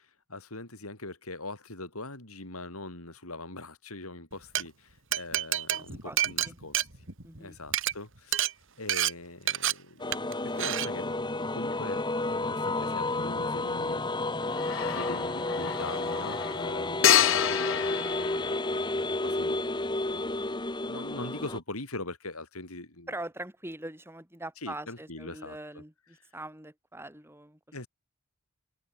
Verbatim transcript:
Assolutamente sì, anche perché ho altri tatuaggi, ma non sull'avambraccio, diciamo in posti, ehm, un po' più Nascosti. nascosti. Mh-mh. Esatto. Ehm, perché comunque nonostante sia non non dico soporifero perché altrimenti, mhmm Però tranquillo, diciamo, ti dà Sì, pace se tranquillo, il esatto. il il sound è quello, quel Es